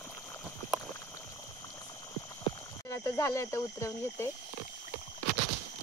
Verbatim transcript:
आता झालं, आता उतरवून घेते.